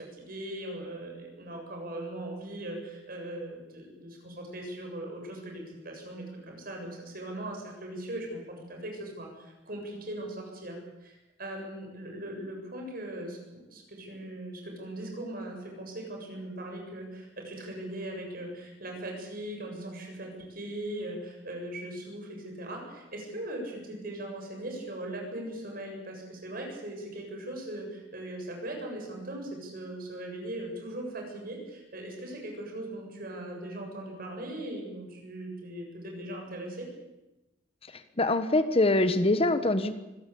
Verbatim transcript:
Fatigué, heu, on a encore, heu, moins envie, heu heu, de de se concentrer sur, heu, autre chose que les petites passions, les trucs comme ça. Donc c'est c'est vraiment un cercle vicieux et je comprends tout à fait que ce soit compliqué d'en sortir. Hem, le le le point que ce ce que tu ce que ton discours m'a fait penser quand tu me parlais que, bah, tu te réveillais avec, heu, la fatigue en disant: «Je suis fatigué, heu heu, je souffle» et cetera. Est-ce que, heu, tu t'es déjà renseigné sur l'apnée du sommeil? Parce que c'est vrai que c'est c'est quelque chose, heu heu, ça peut être un des symptômes, c'est de se se réveiller, heu, toujours fatigué. Heu, est-ce que c'est quelque chose dont tu as déjà entendu parler et dont tu t'es peut-être déjà intéressé? Bah, en fait, heu, j'ai déjà entendu